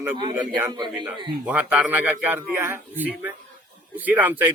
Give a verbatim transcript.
बुनगल ज्ञान पर बिना, वहाँ तारना का क्या अर्थ दिया है, उसी में उसी रामचरित